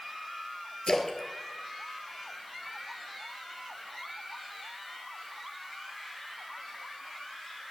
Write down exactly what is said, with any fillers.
(no speech)